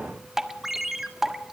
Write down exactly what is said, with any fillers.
(no speech)